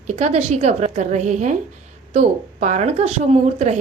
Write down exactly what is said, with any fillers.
एकादशी का व्रत कर रहे हैं तो पारण का शुभ मुहूर्त रहे